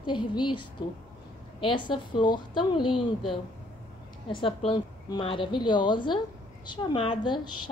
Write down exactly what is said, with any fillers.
ter visto essa flor tão linda, essa planta maravilhosa chamada